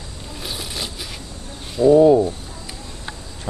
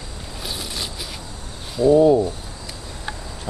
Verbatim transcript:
오